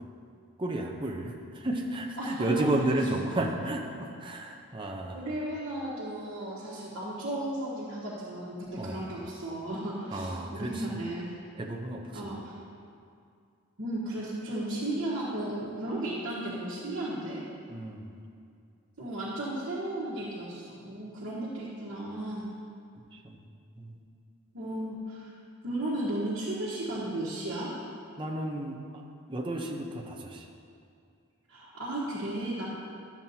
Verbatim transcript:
꿀이야, 꿀. 여직원들은 정말, 아, 우리 회사도 사실 남초성이긴 하거든. 근데 그런 게 어, 없어. 아, 그렇지. 우리나라에. 대부분 어, 없지. 음, 그래서 좀 신기하고 그런 게 있다는 게 너무 신기한데? 음, 좀 완전 새로운 얘기였어. 오, 그런 것도 있구나. 그렇죠. 음. 어, 그러면 너는 출근 시간은 몇 시야? 나는 여덟 시부터 다섯 시. 아, 그래. 난